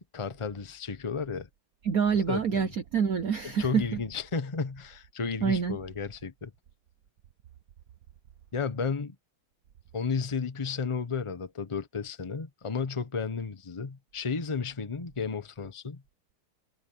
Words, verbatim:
kartel dizisi çekiyorlar ya. Galiba Mesela gerçekten öyle. çok ilginç. Çok ilginç bir Aynen. olay gerçekten. Ya ben onu izleyeli iki üç sene oldu herhalde, hatta dört beş sene. Ama çok beğendim bir dizi. Şey izlemiş miydin? Game of Thrones'u.